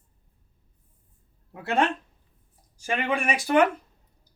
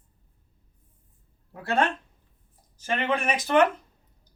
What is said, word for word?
ఓకేనా? Shall we go to the next one?